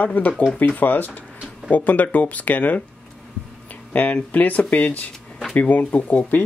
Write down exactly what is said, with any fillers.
Start with the copy first. Open the top scanner and place a page we want to copy.